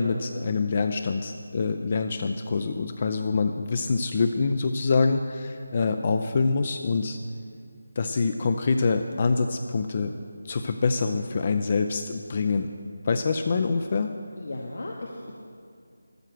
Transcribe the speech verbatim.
mit einem Lernstand, äh, Lernstandkurs, quasi wo man Wissenslücken sozusagen äh, auffüllen muss und dass sie konkrete Ansatzpunkte zur Verbesserung für einen selbst bringen. Weißt du, was ich meine ungefähr?